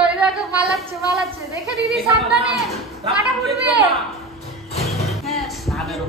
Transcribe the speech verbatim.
দেখো পালাচ্ছে পালাচ্ছে দেখে দিদি সাবধানে কাটা ফুটবে হ্যাঁ